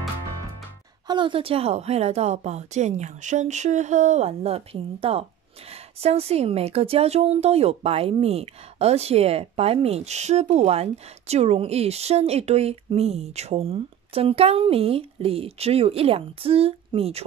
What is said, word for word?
Hello， 大家好，欢迎来到保健养生吃喝玩乐频道。相信每个家中都有白米，而且白米吃不完，就容易生一堆米虫。整缸米里只有一两只米虫